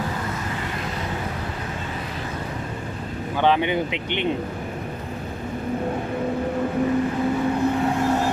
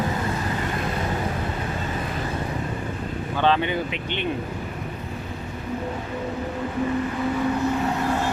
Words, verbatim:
Marami rin yung tickling.